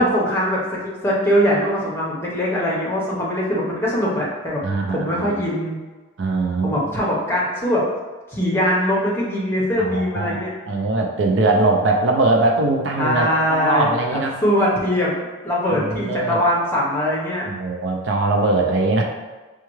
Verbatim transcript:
สงครามแบบสเกลใหญ่มากกว่าสงครามแบบเล็กๆอะไรเงี้ยเพราะสงครามเล็กๆคือแบบมันก็สนุกแหละแต่แบบอ่าผมไม่ค่อยอินอ่ผมแบบาชอบแบบการสู้แบบขี่ยานลงแล้วก็ยิงเลเซออ๋อร์บีมอะไรเงี้ยเออแบบเดือดเดือดหลบแบบระเบิดแบบตุ้มตามอ่แบบรอาบๆอะไรอย่างแบงี้บเนาะสู้กันทีแบบระเบิดทีจักรวาลสั่งอะไรเงี้ยโอ้โหจอระเบิดอะไรอย่างงี้นะ